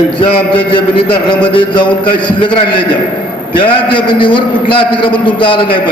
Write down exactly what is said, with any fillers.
आमच्या जमिनी धरणामध्ये जाऊन काही शिल्लक राहिल्या त्या त्या जमिनीवर कुठला अतिक्रमण तुमचं आलं नाही.